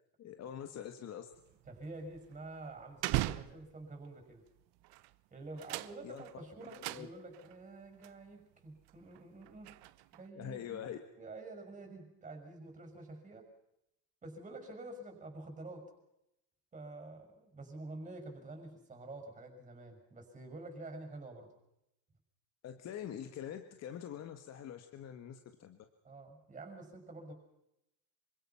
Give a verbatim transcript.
اول ما اسمع الاسم ده اصلا. كافيه دي اسمها عم سيدي اسلام كابونجا كده. اللي هو مشهوره يقول لك راجع يبكي. ايوه ايوه هي الاغنيه دي بتاعت ديز مطرب اسمها شفيقه، بس بيقول لك شفيقه اصلا بتاعت مخدرات. ف بس مغنيه كانت بتغني في السهرات والحاجات دي زمان، بس بيقول لك ليها اغاني حلوه برضه. هتلاقي الكلمات كلمات الاغنيه نفسها حلوه عشان كده الناس كانت بتحبها. اه يا عم بس انت برضه